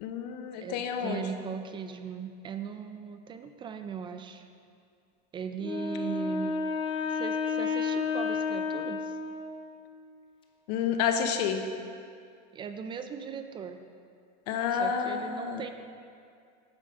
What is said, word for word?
Hum, É, tem tem a aonde? Nicole Kidman. É no, tem no Prime, eu acho. Ele. Você assistiu Pobres Criaturas? Hum, assisti. É do mesmo diretor. Só que ele não Ah, tem